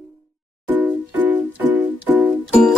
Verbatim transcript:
(no speech)